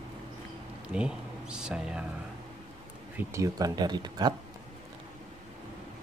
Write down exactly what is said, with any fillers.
Ini saya videokan dari dekat.